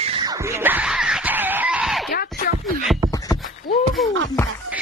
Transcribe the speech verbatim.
Gotcha! Woohoo!